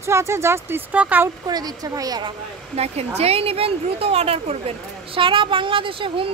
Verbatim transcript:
আছে just stock out করে দিচ্ছে ভাইয়ারা। দেখেন যেই নেবেন দ্রুত অর্ডার করবেন। সারা বাংলাদেশে হোম